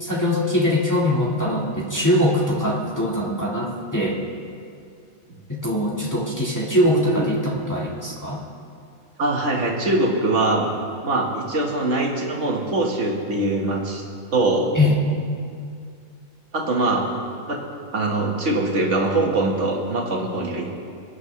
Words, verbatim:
先ほど聞いてて興味持ったのって中国とかどうなのかなって、えっと、ちょっとお聞きして、中国とかで行ったことありますか？あ、はいはい。中国は、まあ、一応その内地の方の広州っていう町と、ええ。あとまあ、まあの、中国というか、まあ、香港とマカオの方には行っ